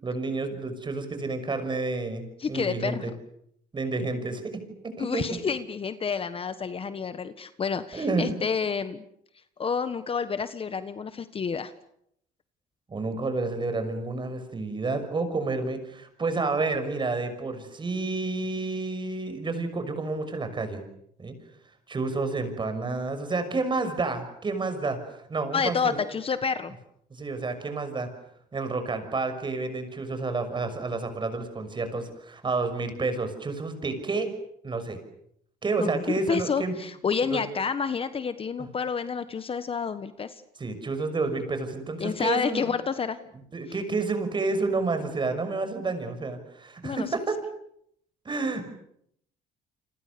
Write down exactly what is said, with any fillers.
Los niños, los chuzos que tienen carne de Y que de perro. indigente, de indigente, sí. Uy, de indigente de la nada salías a nivel real. Bueno, este, o nunca volver a celebrar ninguna festividad. O nunca volver a celebrar ninguna festividad o comerme. Pues a ver, mira, de por sí, yo, soy, co- yo como mucho en la calle, ¿sí? Chuzos, empanadas, o sea, ¿qué más da? ¿Qué más da? No, No, un de todo, pastel. tachuzo de perro. Sí, o sea, ¿qué más da? En Rock al Parque venden chuzos a, la- a las a las afueras de los conciertos a dos mil pesos. ¿Chuzos de qué? No sé. ¿Qué? O Dos sea, ¿qué mil es eso? pesos. ¿Qué? Oye, ni acá, imagínate que tú en un pueblo venden los chuzos esos a dos mil pesos. Sí, chuzos de dos mil pesos. ¿Quién Entonces, ¿qué sabe es de qué un, puerto será? qué, qué es un, qué es uno más? O sea, no me va a hacer daño. O sea, Bueno, sí, sí.